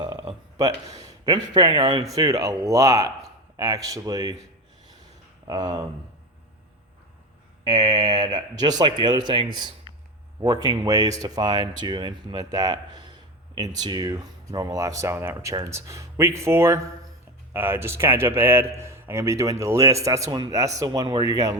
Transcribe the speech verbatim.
Uh, but been preparing our own food a lot, actually. Um, and just like the other things, working ways to find to implement that into normal lifestyle when that returns. Week four, uh, just kind of jump ahead. I'm gonna be doing the list. That's one. That's the one where you're gonna